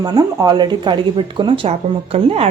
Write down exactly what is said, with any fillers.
మనం ఆల్రెడీ కడిగి పెట్టుకున్న చేప ముక్కల్ని